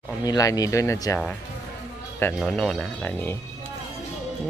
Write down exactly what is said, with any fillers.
อ๋อมีลายนี้ด้วยนะจ๊ะแต่โนโนนะลายนี้